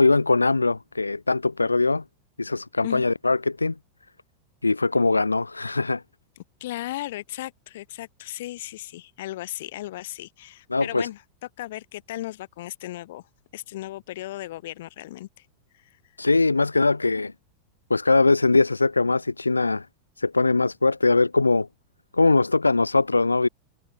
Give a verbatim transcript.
iban con AMLO, que tanto perdió, hizo su campaña de marketing y fue como ganó. Claro, exacto, exacto. Sí, sí, sí, algo así, algo así. No, Pero pues bueno, toca ver qué tal nos va con este nuevo, este nuevo periodo de gobierno realmente. sí, más que nada que pues cada vez en día se acerca más y China se pone más fuerte, a ver cómo, cómo nos toca a nosotros, ¿no?